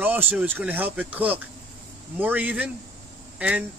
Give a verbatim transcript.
Also, it's going to help it cook more even and